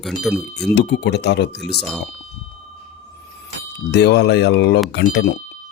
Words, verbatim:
గంటను ఎందుకు కొడతారో తెలుసా? దేవాలయాలలో గంటను